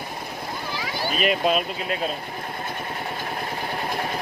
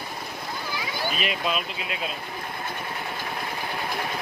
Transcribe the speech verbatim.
ये बाल तो गिले करो।